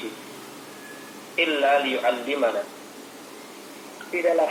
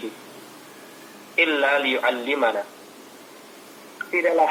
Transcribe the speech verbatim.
illa liyu'allimana. Tidaklah